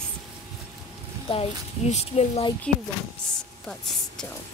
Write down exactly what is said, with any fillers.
that used to be like you once, but still.